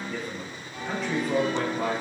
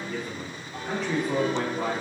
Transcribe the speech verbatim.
Country folk went by